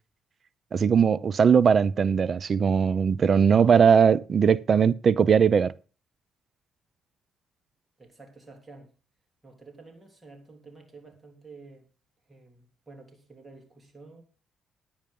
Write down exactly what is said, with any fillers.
Así como usarlo para entender, así como, pero no para directamente copiar y pegar. Exacto, Sebastián. Me gustaría también mencionarte un tema que es bastante, eh, bueno, que genera discusión